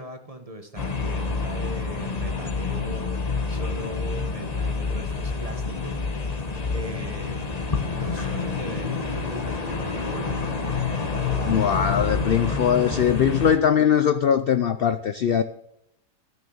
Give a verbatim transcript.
Cuando estaba en metal, solo metal, después plástico, eh, Wow, de Pink Floyd, sí, Pink Floyd también es otro tema aparte, sí.